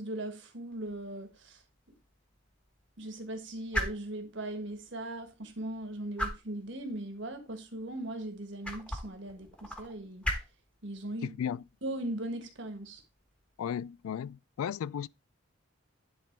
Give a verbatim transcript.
de la foule, euh, je sais pas si euh, je vais pas aimer ça, franchement j'en ai aucune idée, mais voilà quoi, souvent moi j'ai des amis qui sont allés à des concerts et, et ils ont eu Kiffe bien. plutôt une bonne expérience. Ouais, ouais. Ouais, c'est possible.